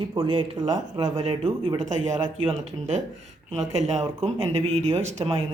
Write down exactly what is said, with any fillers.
ഈ പൊളിയായിട്ടുള്ള റവ ലഡു ഇവിടെ തയ്യാറാക്കി വന്നിട്ടുണ്ട്. നിങ്ങൾക്ക് എല്ലാവർക്കും എൻ്റെ വീഡിയോ ഇഷ്ടമായി